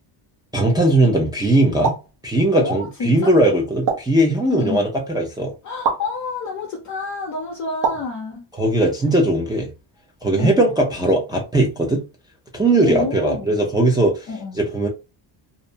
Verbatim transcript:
방탄소년단 뷔인가? 뷔인가 어, 정 뷔인 진짜? 걸로 알고 있거든. 뷔의 형이 운영하는 응. 카페가 있어. 어, 너무 좋다. 너무 좋아. 거기가 진짜 좋은 게 거기 응. 해변가 바로 앞에 있거든. 그 통유리 앞에가. 오, 그래서 거기서 어, 어. 이제 보면